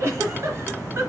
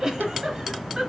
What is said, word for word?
(no speech)